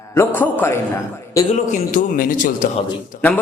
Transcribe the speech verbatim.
লক্ষ্য করেন না, এগুলো কিন্তু মেনে চলতে হবে। নাম্বার